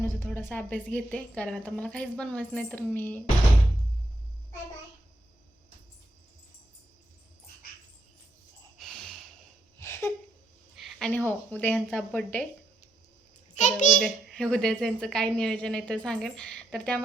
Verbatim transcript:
माझा थोडासा अभ्यास घेते कारण आता मला काहीच बनवायचं नाही तर मी बाय बाय आणि हो उद्या यांचा बर्थडे उद्या उद्याच यांचं काय नियोजन आहे तर सांगेन तर त्या